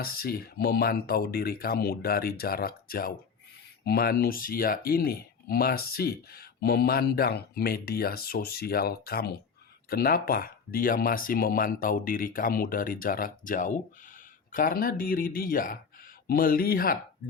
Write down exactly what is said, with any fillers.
masih memantau diri kamu dari jarak jauh. Manusia ini masih memandang media sosial kamu. Kenapa dia masih memantau diri kamu dari jarak jauh? Karena diri dia melihat